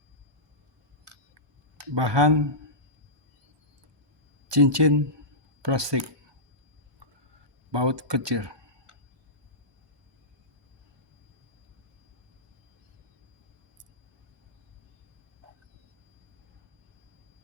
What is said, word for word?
bahan cincin plastik baut kecil.